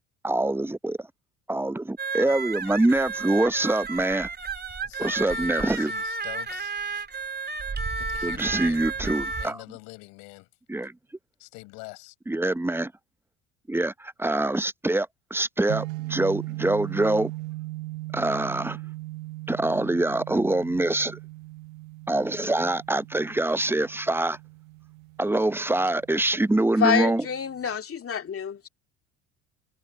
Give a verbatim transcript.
All is well. All is well. Area, my nephew, what's up, man? What's up, nephew? Good to see you too. End of the living, man. Yeah. Stay blessed. Yeah, man. Yeah. Uh, Step, Step, Joe, JoJo. Uh, to all of y'all who are missing. Uh, Fi, I think y'all said Fi. Hello, Fi. Is she new in Fire the room? Dream? No, she's not new.